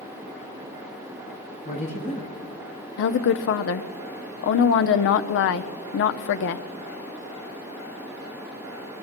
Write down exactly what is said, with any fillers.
What did he do? Tell the good father, Onawandah not lie, not forget.